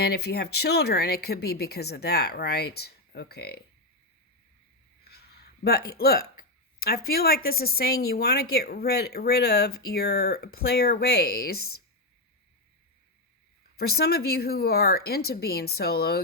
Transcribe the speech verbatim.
And if you have children, it could be because of that, right? Okay. But look, I feel like this is saying you want to get rid, rid of your player ways. For some of you who are into being solo,